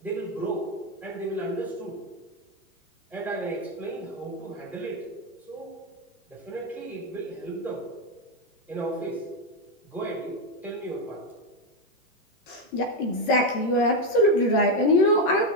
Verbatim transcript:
they will grow and they will understood, and I will explain how to handle it. So definitely it will help them in office. Go ahead, tell me your part. Yeah, exactly. You are absolutely right. And you know, I